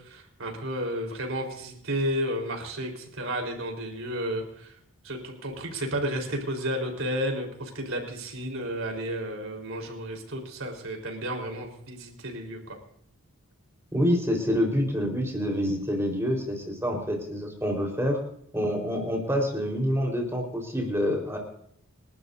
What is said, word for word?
un peu euh, vraiment visiter, euh, marcher, et cetera. Aller dans des lieux. euh, je- ton, ton truc, c'est pas de rester posé à l'hôtel, euh, profiter de la piscine, euh, aller euh, manger au resto, tout ça. c'est- T'aimes bien vraiment visiter les lieux, quoi. Oui, c'est c'est le but. Le but, c'est de visiter les lieux. C'est c'est ça, en fait. C'est ce qu'on veut faire. On, on- on passe le minimum de temps possible